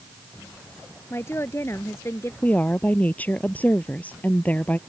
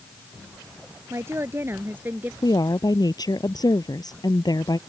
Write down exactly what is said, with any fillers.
My duodenum has been given. We are by nature observers, and thereby